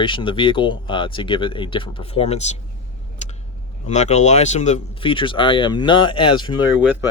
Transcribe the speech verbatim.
of the vehicle uh, to give it a different performance. I'm not going to lie, some of the features I am not as familiar with, but